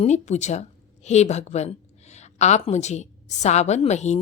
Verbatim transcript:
ने पूछा, हे भगवान, आप मुझे सावन महीने